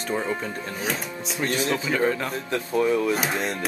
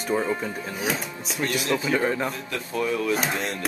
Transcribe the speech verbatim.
Door opened inward, so we Even just opened it right now. The foil was bent.